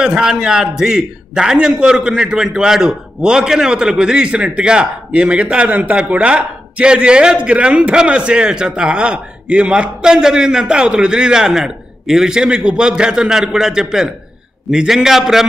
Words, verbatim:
ధాన్యార్థి ధాన్యం కోరుకున్నటువంటి వాడు ఓకెని అవతలకు కుదిరీసినట్టుగా ఈ మిగతాదంతా కూడా చేజేత్ గ్రంథమశేషత ఈ మొత్తం చదివిందంతా అవతలు కుదిరిరా అన్నాడు. ఈ విషయం మీకు ఉపోద్ఘాతం నాడు కూడా చెప్పాను. నిజంగా బ్రహ్మ